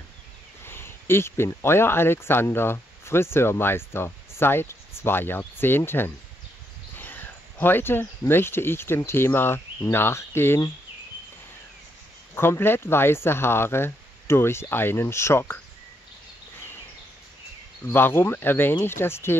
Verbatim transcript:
Ich bin euer Alexander, Friseurmeister seit zwei Jahrzehnten. Heute möchte ich dem Thema nachgehen: komplett weiße Haare durch einen Schock. Warum erwähne ich das Thema?